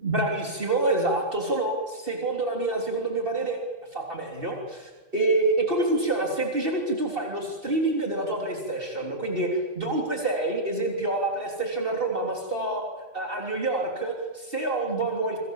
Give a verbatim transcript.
Bravissimo, esatto, solo secondo la mia, secondo il mio parere fatta meglio. E, e come funziona? Semplicemente tu fai lo streaming della tua PlayStation, quindi dovunque sei, esempio ho la PlayStation a Roma ma sto uh, a New York, se ho un buon